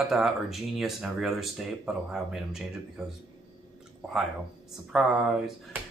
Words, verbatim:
That are genius in every other state, but Ohio made them change it because Ohio. Surprise.